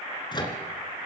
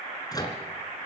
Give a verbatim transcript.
(no speech)